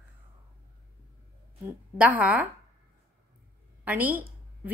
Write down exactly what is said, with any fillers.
दहा आणि